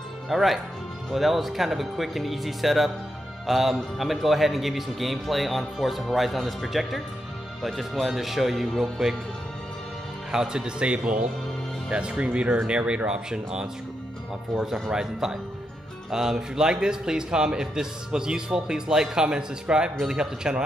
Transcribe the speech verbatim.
All right, well that was kind of a quick and easy setup. Um, I'm gonna go ahead and give you some gameplay on Forza Horizon on this projector, but just wanted to show you real quick how to disable that screen reader or narrator option on, on Forza Horizon five. Um, if you like this, please comment. If this was useful, please like, comment, and subscribe. It really helps the channel out.